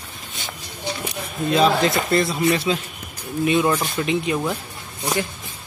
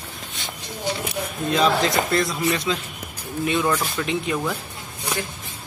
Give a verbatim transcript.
ये आप देख सकते हैं हमने इसमें न्यू रोटर फिटिंग किया हुआ है। ओके।